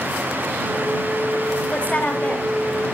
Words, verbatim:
What's that out there?